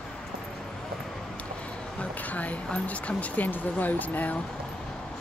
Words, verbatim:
Okay, I'm just coming to the end of the road now.